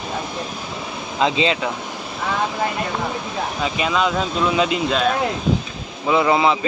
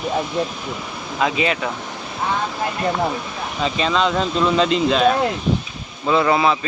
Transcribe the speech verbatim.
આ ગેટ આ કેનાલ છે ને પેલું નદીમાં જાય. બોલો રોમા